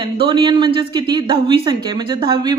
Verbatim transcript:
दोन एन म्हणजेच किती? दहावी संख्या, म्हणजे दहावी